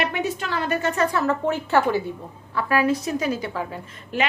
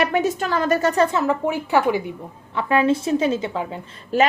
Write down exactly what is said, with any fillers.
Lab মেডিস্টন আমাদের কাছে আছে, আমরা পরীক্ষা করে দিব, আপনারা নিশ্চিন্তে নিতে পারবেন।